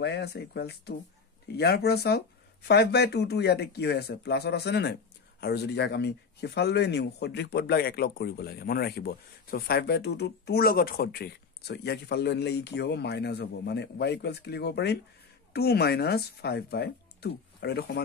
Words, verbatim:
y আছে equals to ইয়াৰ পৰা চাও five by two to ইয়াতে কি হৈ আছে প্লাসত আছে নে নাই আৰু যদি যাক আমি হিফাল লৈ নিউ সদৃশ পদবিলাক একলগ কৰিব লাগে মনে ৰাখিব so five by two to two লগত সদৃশ সো ইয়াক হিফাল লৈ নিলে ই কি হ'ব মাইনাস হ'ব মানে y equals কি লিখিব পাৰিম two minus five by two আৰু এটা